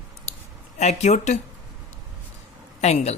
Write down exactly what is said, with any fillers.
acute angle.